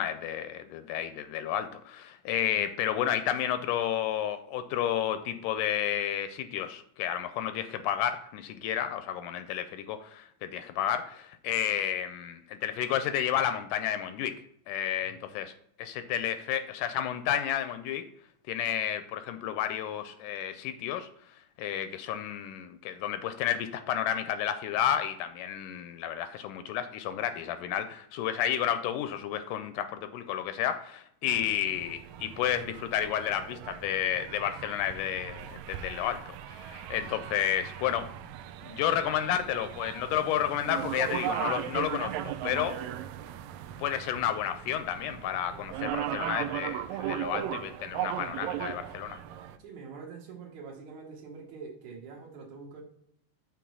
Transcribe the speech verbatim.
desde de, de ahí, desde lo alto. Eh, pero bueno, hay también otro, otro tipo de sitios que a lo mejor no tienes que pagar ni siquiera, o sea, como en el teleférico que tienes que pagar. Eh, el teleférico ese te lleva a la montaña de Montjuic. Eh, entonces, ese telefe- o sea, esa montaña de Montjuic tiene, por ejemplo, varios eh, sitios eh, que son que, donde puedes tener vistas panorámicas de la ciudad y también la verdad es que son muy chulas y son gratis. Al final subes ahí con autobús o subes con transporte público, lo que sea, y, y puedes disfrutar igual de las vistas de, de Barcelona desde, desde lo alto. Entonces, bueno, yo recomendártelo, pues no te lo puedo recomendar porque ya te digo, no lo, no lo conozco, pero puede ser una buena opción también para conocer Barcelona desde, desde lo alto y tener una panorámica de Barcelona. Sí, me llama la atención porque básicamente siempre que, que viajo trato de buscar